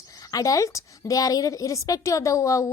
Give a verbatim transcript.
adult, they are ir- irrespective of the uh,